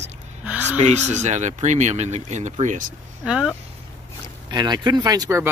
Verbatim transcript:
space is at a premium in the in the Prius. Oh. And I couldn't find square buttons.